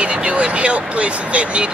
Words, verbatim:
to do and help places that need